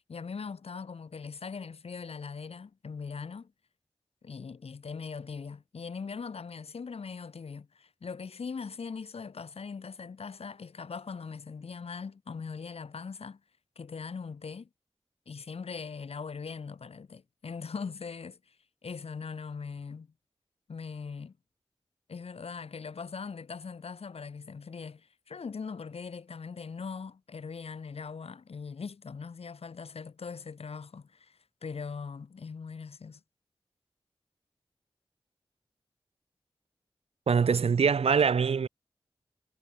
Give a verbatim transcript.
Y a mí me gustaba como que le saquen el frío de la heladera en verano y, y esté medio tibia. Y en invierno también, siempre medio tibio. Lo que sí me hacían eso de pasar en taza en taza es capaz cuando me sentía mal o me dolía la panza, que te dan un té y siempre el agua hirviendo para el té. Entonces, eso no, no, me, me, es verdad que lo pasaban de taza en taza para que se enfríe. Yo no entiendo por qué directamente no hervían el agua y listo, no hacía falta hacer todo ese trabajo, pero es muy gracioso. Cuando te sentías mal, a mí